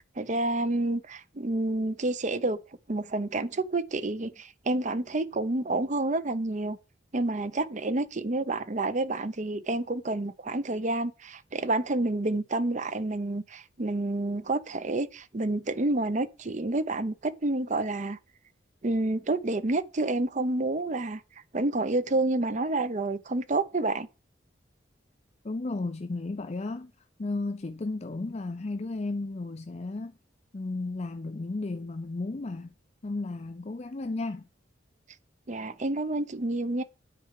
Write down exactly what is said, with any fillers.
Thật ra, ừm, chia sẻ được một phần cảm xúc với chị, em cảm thấy cũng ổn hơn rất là nhiều. Nhưng mà chắc để nói chuyện với bạn lại với bạn thì em cũng cần một khoảng thời gian để bản thân mình bình tâm lại, mình mình có thể bình tĩnh mà nói chuyện với bạn một cách, gọi là, ừm, tốt đẹp nhất, chứ em không muốn là vẫn còn yêu thương nhưng mà nói ra lời không tốt với bạn. Đúng rồi, chị nghĩ vậy á. Nên chị tin tưởng là hai đứa em rồi sẽ ừm, làm được những điều mà mình muốn mà. Nên là cố gắng lên nha. Dạ, em cảm ơn chị nhiều nha.